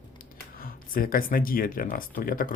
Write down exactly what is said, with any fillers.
Це якась надія для нас. То я так